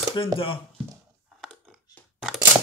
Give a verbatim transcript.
Spindel.